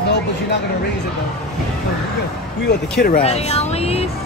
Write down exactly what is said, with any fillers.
No, but you're not gonna raise it though. We let the kid around.